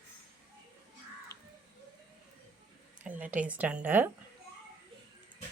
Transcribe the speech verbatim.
നല്ല ടേസ്റ്റ് ഉണ്ട്.